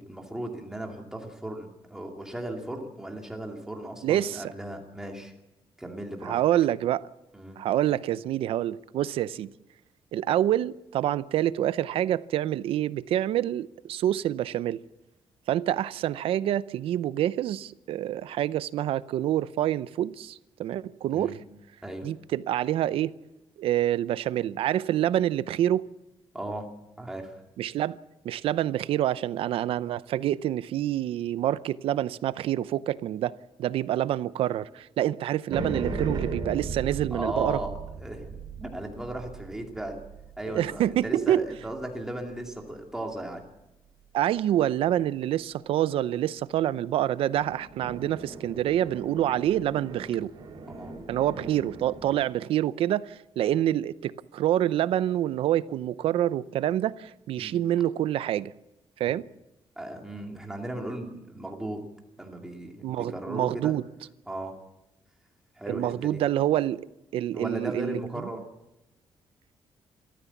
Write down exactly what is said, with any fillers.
المفروض ان انا بحطها في الفرن واشغل الفرن، ولا اشغل الفرن اصلا لسه قبلها؟ ماشي، كمل لي هقول براحتك. لك بقى. مم. هقول لك يا زميلي، هقول لك بص يا سيدي. الاول طبعا تالت واخر حاجه بتعمل ايه؟ بتعمل صوص البشاميل. فانت احسن حاجه تجيبه جاهز، آه، حاجه اسمها كنور فاين فودز، تمام؟ كنور مم. دي ايوه. بتبقى عليها ايه؟ آه، البشاميل. عارف اللبن اللي بخيره؟ اه عارف. مش لب مش لبن بخيره، عشان انا انا انا اتفاجئت ان في ماركة لبن اسمها بخيره. فكك من ده، ده بيبقى لبن مكرر. لا، انت عارف اللبن اللي بخيره اللي بيبقى لسه نازل من البقرة؟ اه انا دماغي راحت في بعيد فعلا. ايوه انت انت لسه، انت قصدك اللبن اللي لسه ط- طازه يعني. ايوه، اللبن اللي لسه طازه، اللي لسه طالع من البقرة. ده ده احنا عندنا في اسكندرية بنقوله عليه لبن بخيره. اه. ان هو بخيره، ط- طالع بخيره كده. لان ال- تكرار اللبن وان هو يكون مكرر والكلام ده بيشيل منه كل حاجة. فاهم؟ أمم، احنا عندنا بنقول مخضوض لما بي... مغ- بيكرروه كده. مخدود. اه. حلو الحته المخدود ده دي. اللي هو ال... ال... ولا ده ال... غير اللي جديد. المكرر؟